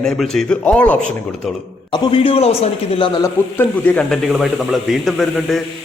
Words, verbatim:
Enable ചെയ്ത് all ഓപ്ഷനും കൊടുത്തോളൂ. അപ്പോൾ വീഡിയോകൾ അവസാനിക്കുന്നില്ല. നല്ല പുത്തൻ പുതിയ കണ്ടന്റുകളുമായിട്ട് നമ്മൾ വീണ്ടും വരുന്നുണ്ട്.